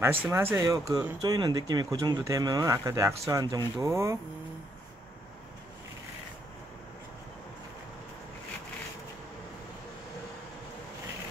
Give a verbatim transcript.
말씀하세요. 그 네. 쪼이는 느낌이 그 정도 되면 아까도 약수한 정도. 네.